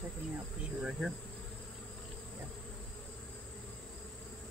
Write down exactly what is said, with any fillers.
Checking the out feeder right here. Yeah.